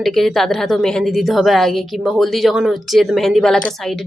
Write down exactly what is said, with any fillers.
ডেকে তাদের হাতেও মেহেন্দি দিতে হবে আগে, কিংবা হলদি যখন হচ্ছে মেহেন্দিওয়ালাকে সাইডে